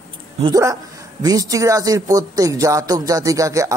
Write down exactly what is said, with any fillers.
সুতরাং বৃশ্চিক রাশির প্রত্যেক জাতক জাতিকাকে